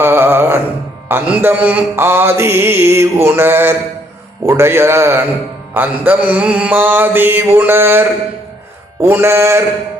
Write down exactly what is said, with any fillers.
அந்தம் ஆதி உணர் உடையான் அந்தம் ஆதி உணர் உணர்